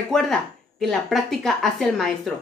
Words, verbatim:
Recuerda que la práctica hace al maestro.